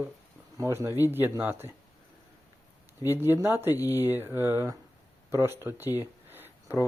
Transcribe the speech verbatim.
можна від'єднати. Від'єднати і е, просто ті